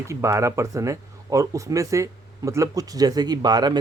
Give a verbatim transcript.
कि बारह पर्सन है और उसमें से मतलब कुछ जैसे कि बारह में